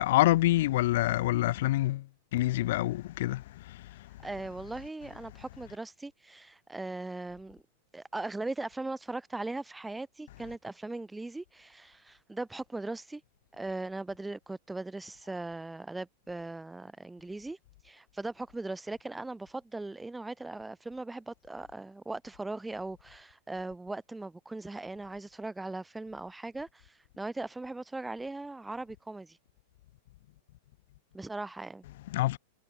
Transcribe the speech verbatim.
عربي ولا ولا افلام انجليزي بقى وكده؟ أه والله انا بحكم دراستي، آم، اغلبيه الافلام اللي انا اتفرجت عليها في حياتي كانت افلام انجليزي. ده بحكم دراستي. آه، انا بدر... كنت بدرس آه، اداب آه، انجليزي. فده بحكم دراستي، لكن انا بفضل ايه نوعيه الافلام اللي بحب أط... آه، وقت فراغي، او آه، وقت ما بكون زهقانه عايزه اتفرج على فيلم او حاجه. نوعيه الافلام اللي بحب اتفرج عليها عربي كوميدي بصراحه يعني. اه